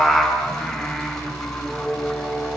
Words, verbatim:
(no speech)